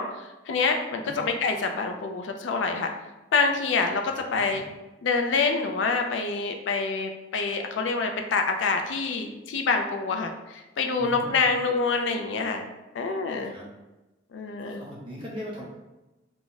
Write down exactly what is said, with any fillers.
ทีเนี้ยมันก็จะไม่ไกลจากบางปูสักเท่าไรค่ะ บางทีอะเราก็จะไปเดินเล่น หรือว่าไป ไป ไป เขาเรียกว่าอะไร ไปตากอากาศที่ ที่บางปูอะค่ะ ไปดูนกนางนวล ไรอย่างเงี้ยค่ะ เออ อะฮะ เออ ก็ เอา อย่างงี้ก็เรียกว่าทำ